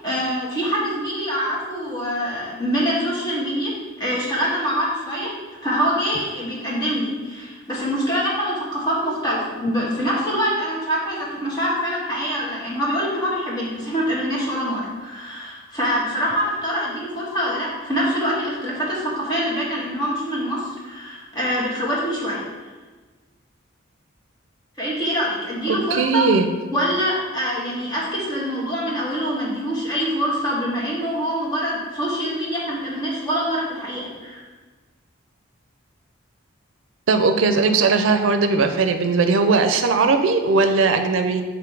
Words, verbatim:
آآ في حد زميلي أعرفه آه، من السوشيال ميديا، آآ اشتغلنا مع بعض شوية، فهو جه بيتقدم لي، بس المشكلة إن إحنا من ثقافات مختلفة، ب في نفس الوقت أنا مش عارفة إذا كانت مشاعره فعلًا حقيقية والّا لأ، يعني هو بيقول إن هو بيحبني، بس إحنا ما اتقابلناش ولا مرة، فبصراحة محتارة أدّي له فرصة والّا لأ، في نفس الوقت الاختلافات الثقافية اللي بيننا لإن هو مش من مصر آآ بتخوّفني شوية. فأنتِ إيه رأيِك أدّي له فرصة أوكي. والّا آآ يعني أفكس للموضوع من أوله وما ادّيهوش أي فرصة بما إنه هو مجرد سوشيال ميديا إحنا ما اتقابلناش ولا مرة في الحقيقة؟ طب أوكي هاسألِك سؤال عشان الحوار ده بيبقى فارق بالنسبة لي، هو أساسًا عربي والّا أجنبي؟